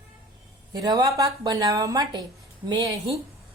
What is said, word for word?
રવા પાક બનાવવા માટે મેં અહીં